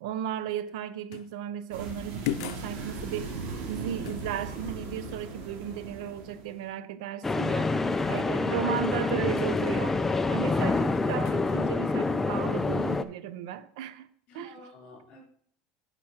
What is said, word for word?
onlarla yatağa girdiğim zaman mesela onları sanki nasıl bir dizi izlersin. Hani bir sonraki bölümde neler olacak diye merak edersin. Romanlar böyle ben.